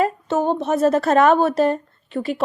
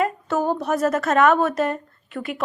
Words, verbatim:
तो वो बहुत ज़्यादा ख़राब होता है क्योंकि